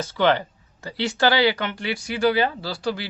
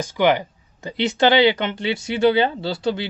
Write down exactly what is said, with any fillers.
Square. तो इस तरह ये कंप्लीट सिद्ध हो गया दोस्तों।